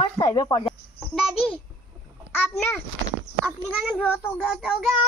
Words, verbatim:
और सर पे पड़ जा। दादी आप ना अपने गाने बहुत हो गया हो गया